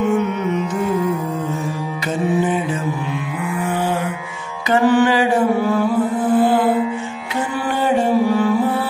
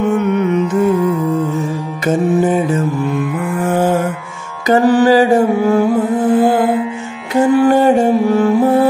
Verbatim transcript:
ಮುಂದು ಕನ್ನಡಮ್ಮ ಕನ್ನಡಮ್ಮ ಕನ್ನಡಮ್ಮ